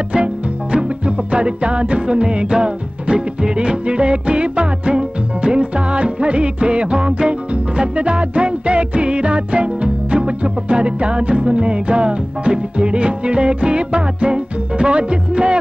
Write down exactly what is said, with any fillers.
चुप चुप कर चांद सुनेगा एक चिड़ी चिड़े की बातें। दिन सात घड़ी के होंगे सत्रह घंटे की रातें। चुप चुप कर चांद सुनेगा एक चिड़ी चिड़े की बातें। वो जिसने